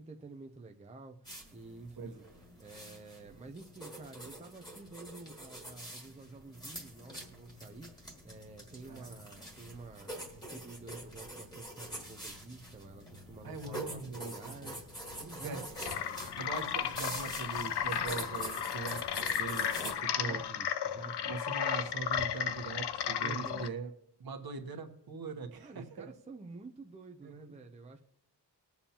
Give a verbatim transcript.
entretenimento legal. E, é, mas enfim, cara, eu tava aqui vendo alguns jogos vídeos novos que vão sair. É, tem uma tem uma distribuidora que eu gosto bastante, que é a Revista, ela costuma lançar uma comunidade. Eu gosto de fazer aquele negócio essa relação do Nintendo Direct deles, que é uma doideira pura, cara. Os caras são muito doidos, né, velho? Eu acho